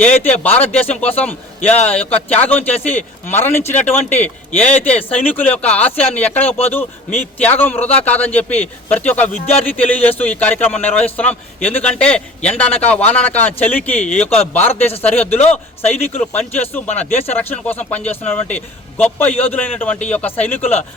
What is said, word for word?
ఏదైతే భారతదేశం కోసం యొక్క త్యాగం చేసి మరణించినటువంటి ఏదైతే సైనికుల యొక్క ఆశయాన్ని ఎక్కడికి పోదు, మీ త్యాగం వృధా కాదని చెప్పి ప్రతి ఒక్క విద్యార్థి తెలియజేస్తూ ఈ కార్యక్రమం నిర్వహిస్తున్నాం. ఎందుకంటే ఎండనక వాననక చలికి ఈ యొక్క భారతదేశ సరిహద్దులో సైనికులు పనిచేస్తూ మన దేశ రక్షణ కోసం పనిచేస్తున్నటువంటి గొప్ప యోధులైనటువంటి ఈ యొక్క సైనికుల